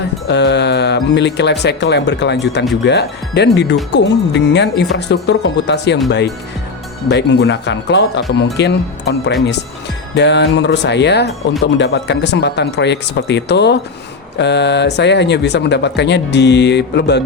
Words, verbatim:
uh, memiliki life cycle yang berkelanjutan juga dan didukung dengan infrastruktur komputasi yang baik, baik menggunakan cloud atau mungkin on-premise. Dan menurut saya untuk mendapatkan kesempatan proyek seperti itu, uh, saya hanya bisa mendapatkannya di lembaga